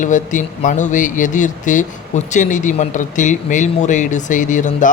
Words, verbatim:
செல்வத்தின் மனுவை எதிர்த்து உச்சநீதிமன்றத்தில் மேல்முறையீடு செய்திருந்தார்.